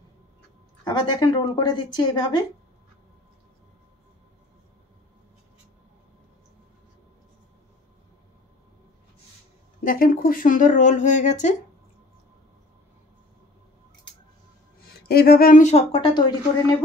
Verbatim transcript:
আবার দেখেন রোল করে দিচ্ছি এইভাবে। দেখেন খুব সুন্দর রোল হয়ে গেছে। এইভাবে আমি সবকটা তৈরি করে নেব।